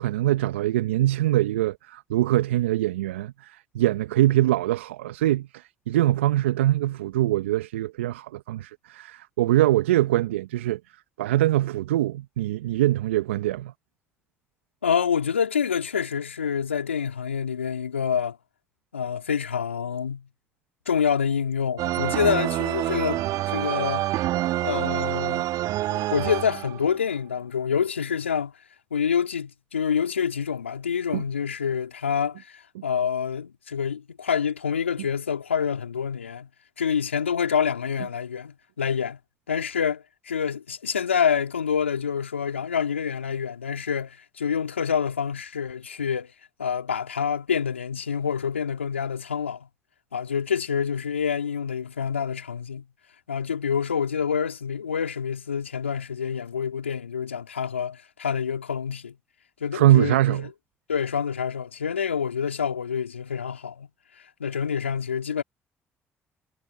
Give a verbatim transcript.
可能的找到一个年轻的一个卢克天里的演员，演的可以比老的好了。所以以这种方式当成一个辅助，我觉得是一个非常好的方式。我不知道我这个观点就是把它当个辅助，你你认同这个观点吗？呃，我觉得这个确实是在电影行业里边一个呃非常重要的应用。我记得其实这个这个呃，我记得在很多电影当中，尤其是像我觉得有几就是尤其是几种吧。第一种就是他呃这个跨一同一个角色跨越了很多年，这个以前都会找两个演员来演来演，但是这个现现在更多的就是说让让一个演员来演，但是就用特效的方式去呃把它变得年轻，或者说变得更加的苍老啊，就是这其实就是 A I 应用的一个非常大的场景。然后就比如说，我记得威尔史密威尔史密斯前段时间演过一部电影，就是讲他和他的一个克隆体，就双子杀手。就是就是对双子杀手，其实那个我觉得效果就已经非常好了。那整体上其实基本。